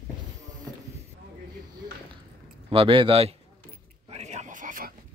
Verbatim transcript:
Vabbè, dai. Arriviamo, Fafa.